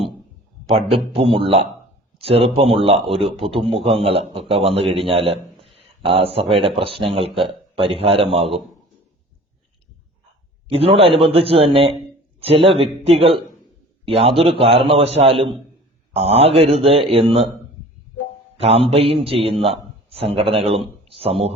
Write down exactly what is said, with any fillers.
പഠിപ്പുമുള്ള ചെറുപ്പമുള്ള ഒരു പുതുമുഖങ്ങൾ ഒക്കെ വന്നു കഴിഞ്ഞാൽ സഭയുടെ പ്രശ്നങ്ങൾക്ക് പരിഹാരമാകും. ഇതിനോടനുബന്ധിച്ച് തന്നെ ചില വ്യക്തികൾ യാതൊരു കാരണവശാലും ആകരുത് എന്ന് കാമ്പയിൻ ചെയ്യുന്ന സംഘടനകളും സമൂഹ